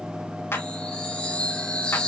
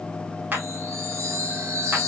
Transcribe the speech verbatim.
(no speech)